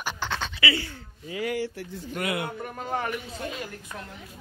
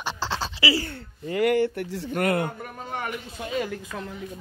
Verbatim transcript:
Eita, desgrama. Liga só ele, liga só